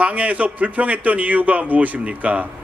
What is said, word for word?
광야에서 불평했던 이유가 무엇입니까?